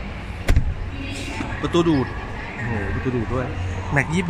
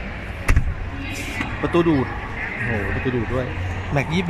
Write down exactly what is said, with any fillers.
ประตูดูดโอ้โหประตูดูดด้วยแม็กยี่